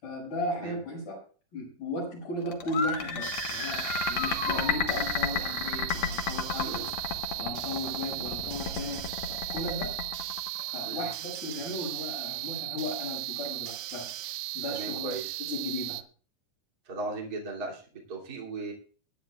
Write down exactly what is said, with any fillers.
فده حاجة كويسة. وواكتب كل ده بكود واحد بس، أنا مش بعمل بقى أطور أندرويد ولا أطور أي أو ولا أطور ويب ولا أطور كلاس، كل ده واحد بس اللي بيعمله، هو مثلا هو أنا مبرمج بس. بس ده تمام، شغل كويس الجديدة. فده عظيم جدا. لا بالتوفيق و